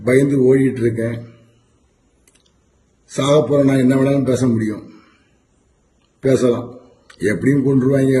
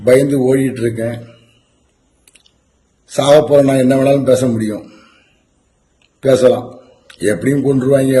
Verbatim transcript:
பயந்து ஓடிட்டு இருக்கேன். சாக போற நான் என்ன வேணாலும் பேச முடியும், பேசலாம். எப்படியும் கொண்டுருவாங்க